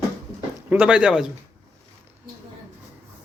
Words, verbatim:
હું દબાઈ દે બાજુ.